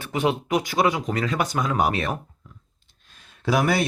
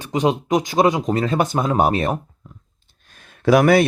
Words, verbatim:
듣고서 또 추가로 좀 고민을 해봤으면 하는 마음이에요. 그 다음에